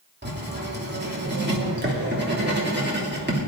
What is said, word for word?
(no speech)